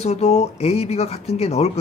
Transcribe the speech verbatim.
에이비가 같은 게 나올